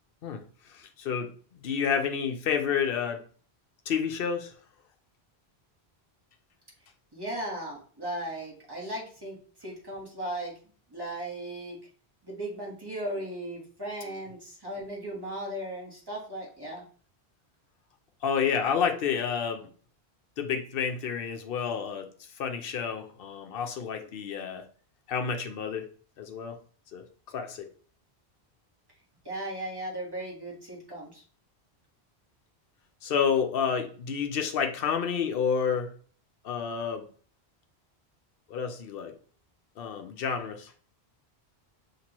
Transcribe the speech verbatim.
Hmm. So, do you have any favorite uh, T V shows? Yeah, like I like think sitcoms like like The Big Bang Theory, Friends, How I Met Your Mother, and stuff like yeah. Oh yeah, I like the uh, the Big Bang Theory as well. Uh, it's a funny show. Um, I also like the uh, How I Met Your Mother as well. It's a classic. Yeah, yeah, yeah. They're very good sitcoms. So, uh, do you just like comedy, or uh, what else do you like? Um, genres.